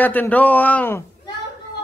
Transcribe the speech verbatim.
Liatin doang.